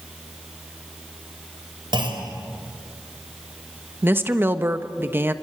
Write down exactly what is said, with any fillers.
Mister Milberg began